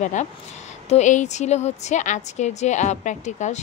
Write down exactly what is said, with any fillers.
না। তো এই ছিল হচ্ছে আজকের যে প্র্যাকটিক্যাল